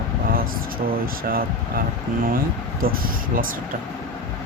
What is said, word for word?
পাঁচ ছয় সাত আট নয় দশ লাস্টেরটা।